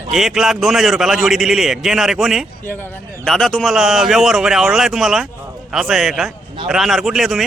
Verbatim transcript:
एक लाख दोन हजार रुपयाला जोडी दिलेली आहे. घेणारे कोण आहे दादा? तुम्हाला व्यवहार वगैरे आवडलाय तुम्हाला? असं आहे का? राहणार कुठले तुम्ही?